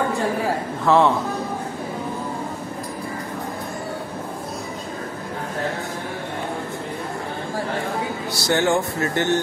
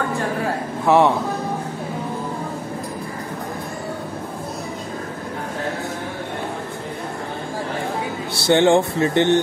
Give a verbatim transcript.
चल रहा है। हाँ सेल ऑफ लिटिल